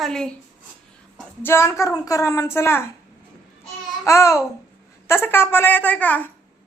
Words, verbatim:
आली जेवण करून करा म्हण चला. ओ तसं कापायला येत आहे का?